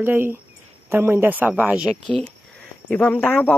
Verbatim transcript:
Olha aí, tamanho dessa vagem aqui. E vamos dar uma volta.